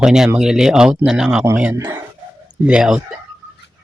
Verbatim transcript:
Okay na yan, magle-layout na lang ako ngayon. Layout.